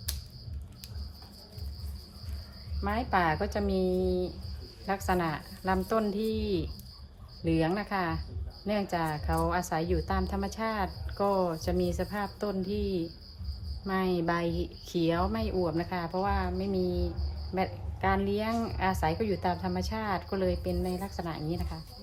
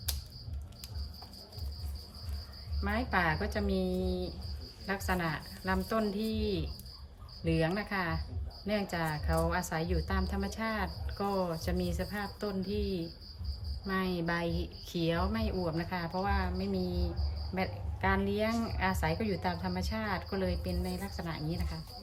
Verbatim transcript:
ไม้ป่าก็จะมีลักษณะลำต้นที่เหลืองนะคะเนื่องจากเขาอาศัยอยู่ตามธรรมชาติก็จะมีสภาพต้นที่ไม่ใบเขียวไม่อวบนะคะเพราะว่าไม่มีการเลี้ยงอาศัยก็อยู่ตามธรรมชาติก็เลยเป็นในลักษณะนี้นะคะ